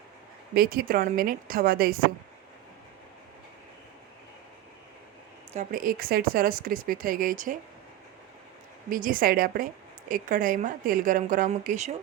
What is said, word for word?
બેથી ત્રણ મિનિટ થવા દઈશું. તો આપણે એક સાઈડ સરસ ક્રિસ્પી થઈ ગઈ છે. બીજી સાઈડ આપણે એક કઢાઈમાં તેલ ગરમ કરવા મૂકીશું.